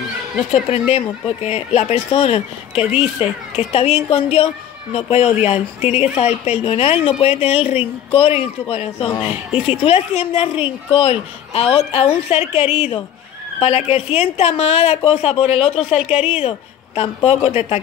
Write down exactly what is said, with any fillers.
Nos sorprendemos porque la persona que dice que está bien con Dios no puede odiar, tiene que saber perdonar, no puede tener rencor en su corazón. No. Y si tú le siembras rencor a, a un ser querido para que sienta mala cosa por el otro ser querido, tampoco te está